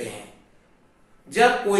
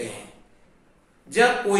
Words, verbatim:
हैं। जब कोई